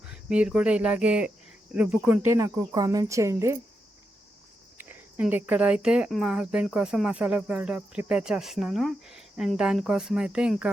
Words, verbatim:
మీరు కూడా ఇలాగే రుబ్బుకుంటే నాకు కామెంట్ చేయండి. అండ్ ఇక్కడైతే మా హస్బెండ్ కోసం మసాలా కూడా ప్రిపేర్ చేస్తున్నాను. అండ్ దానికోసం అయితే ఇంకా